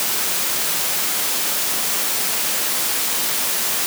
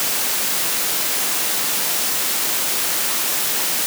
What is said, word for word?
(no speech)